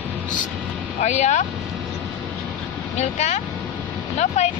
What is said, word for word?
Shh. Arya, Milka, no fight.